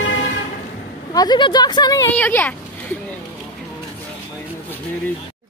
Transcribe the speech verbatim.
हजुरको जक्सन यही हो क्या?